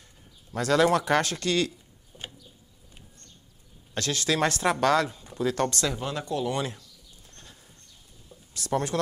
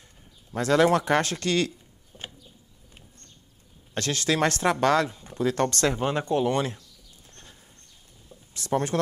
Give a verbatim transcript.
Mas ela é uma caixa que a gente tem mais trabalho para poder estar observando a colônia. Principalmente quando